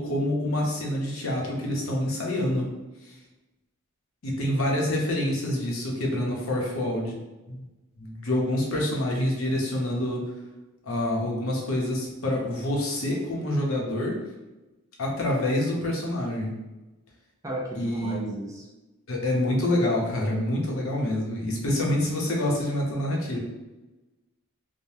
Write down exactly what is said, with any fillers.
como uma cena de teatro que eles estão ensaiando. E tem várias referências disso, quebrando a fourth wall, de, de alguns personagens direcionando uh, algumas coisas para você como jogador através do personagem. Cara, que demais E isso. é é muito legal, cara, é muito legal mesmo. Especialmente se você gosta de metanarrativa.